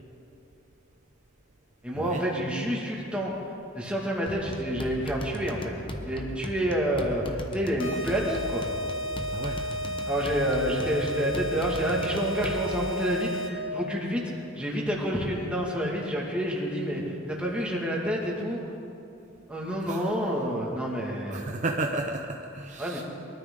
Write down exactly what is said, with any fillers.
Et moi, en fait, j'ai juste eu le temps de sortir ma tête, j'allais me faire tuer, en fait. J'allais me tuer, euh... tu sais, il allait me couper la tête, quoi. Ah ouais. Alors j'étais euh, à la tête dehors, j'étais là, puis je vois mon père, je commence à remonter la vitre, je recule vite, j'ai vite accroché une dent sur la vitre, j'ai reculé, je lui dis, mais t'as pas vu que j'avais la tête et tout? Oh non, non, non, mais... Ouais, mais...